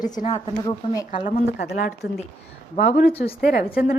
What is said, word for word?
తెరిచిన అతని రూపమే కళ్ళ ముందు కదలాడుతుంది. బాబును చూస్తే రవిచంద్రుని